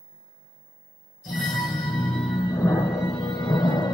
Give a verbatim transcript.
(no speech)